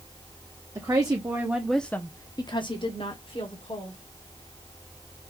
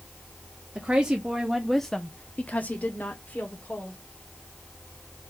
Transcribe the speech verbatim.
The crazy boy went with them because he did not feel the pull.